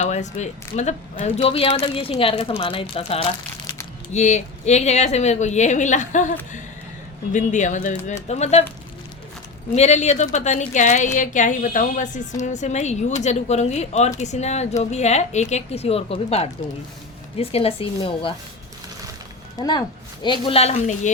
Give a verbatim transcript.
इस पे मतलब जो भी है, मतलब ये श्रृंगार का सामान है इतना सारा। ये एक जगह से मेरे को ये मिला बिंदिया मतलब इसमें, तो मतलब मेरे लिए तो पता नहीं क्या है ये, क्या ही बताऊं। बस इसमें से मैं यूज़ ज़रूर करूंगी और किसी ना जो भी है एक एक किसी और को भी बांट दूंगी जिसके नसीब में होगा, है ना। एक गुलाल हमने ये